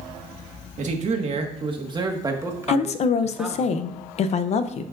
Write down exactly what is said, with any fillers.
As he drew near, he was observed by both parties. Hence arose the saying, "If I love you,